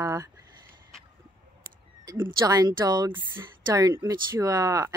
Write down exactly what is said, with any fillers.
uh, giant dogs don't mature